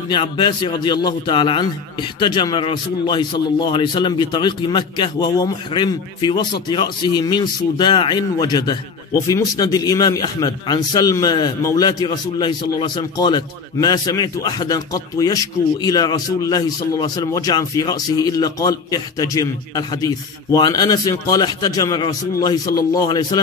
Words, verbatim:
ابن عباس رضي الله تعالى عنه احتجم رسول الله صلى الله عليه وسلم بطريق مكة وهو محرم في وسط رأسه من صداع وجده. وفي مسند الإمام أحمد عن سلمى مولاة رسول الله صلى الله عليه وسلم قالت: ما سمعت أحدا قط يشكو إلى رسول الله صلى الله عليه وسلم وجعا في رأسه إلا قال: احتجم. الحديث. وعن أنس قال: احتجم رسول الله صلى الله عليه وسلم